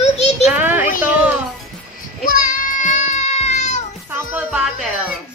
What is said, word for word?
Look at this. Ah, ito. Wow! Sample bottle.